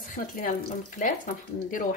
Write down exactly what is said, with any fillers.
سخنت لينا المقلاة غنديرو